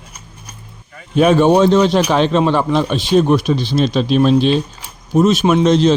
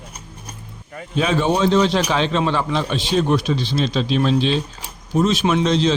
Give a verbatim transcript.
या गवळदेवाच्या कार्यक्रमात आपल्याला अशी एक गोष्ट दिसून येते ती म्हणजे पुरुष मंडळी जी